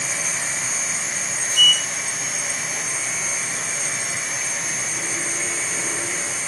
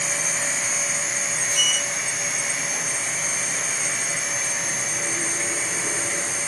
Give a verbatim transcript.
(no speech)